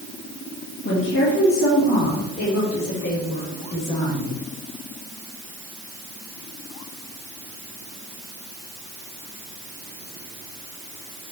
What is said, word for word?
When carefully sewn on, they looked as if they were designed.